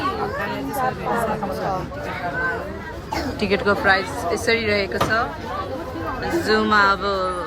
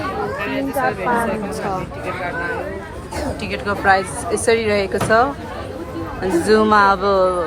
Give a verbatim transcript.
टिकटको प्राइस यसरी रहेको छ। जूमा अब